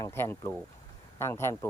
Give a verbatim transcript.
ตั้งแท่นปลูกตั้งแท่นปลูก